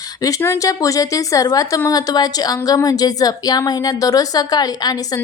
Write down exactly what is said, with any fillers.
विष्णूंच्या पूजेतील सर्वात महत्त्वाचे अंग म्हणजे जप. या महिन्यात दररोज सकाळी आणि संध्याकाळी